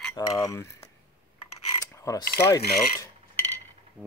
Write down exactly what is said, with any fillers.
Um, on a side note,